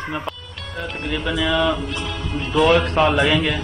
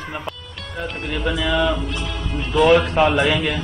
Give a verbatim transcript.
इसमें तकरीबन दो एक साल लगेंगे।